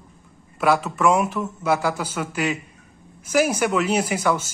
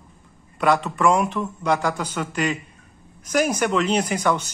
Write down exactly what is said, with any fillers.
Prato pronto, batata sauté sem cebolinha, sem salsinha.